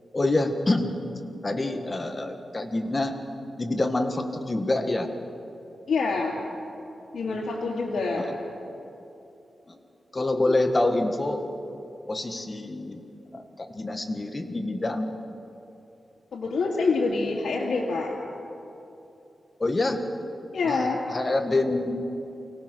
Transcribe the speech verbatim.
Oh iya, tadi, eee, Kak Gina di bidang manufaktur juga ya? Iya, di manufaktur juga. Heeh. Kalau boleh tahu info, posisi, eee, Kak Gina sendiri di bidang Kebetulan saya juga di H-R-D, Pak. Oh iya? Wah, Iya. H-R-D